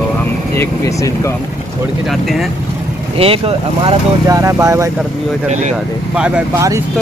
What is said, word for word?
तो हम एक पेशेंट को हम छोड़ के जाते हैं। एक हमारा दोस्त जा रहा है, बाय बाय कर दियो, इधर दिखा दे, बाय बाय। बारिश तो